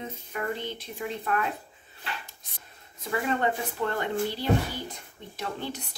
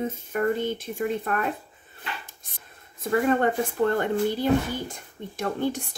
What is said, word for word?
thirty to thirty-five. So we're going to let this boil at a medium heat. We don't need to stop.